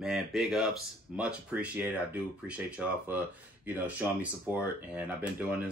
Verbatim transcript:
man, big ups, much appreciated. I do appreciate y'all for, you know, showing me support. And I've been doing this